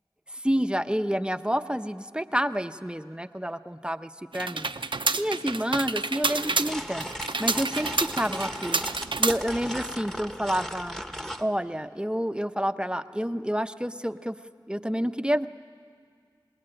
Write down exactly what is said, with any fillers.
Sim, já e a minha avó fazia despertava isso mesmo, né, quando ela contava isso pra mim. Minhas irmãs, assim, eu lembro que nem tanto, mas eu sempre ficava com aquilo. E eu eu lembro, assim, que eu falava: "Olha", eu eu falava pra ela: "Eu eu acho que eu se eu que eu f eu também não queria"